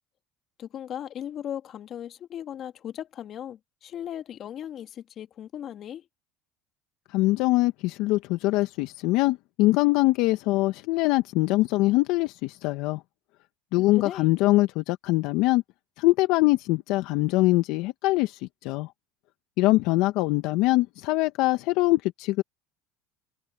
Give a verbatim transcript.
누군가 일부러 감정을 숨기거나 조작하면 신뢰에도 영향이 있을지 궁금하네. 감정을 기술로 조절할 수 있으면 인간관계에서 신뢰나 진정성이 흔들릴 수 있어요. 누군가 그래? 감정을 조작한다면 상대방이 진짜 감정인지 헷갈릴 수 있죠. 이런 변화가 온다면 사회가 새로운 규칙을